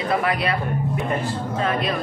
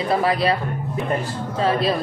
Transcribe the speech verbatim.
आ गया, आ गया।